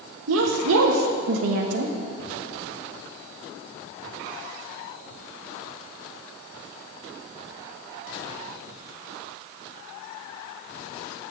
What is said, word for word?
Yes, yes, was the answer.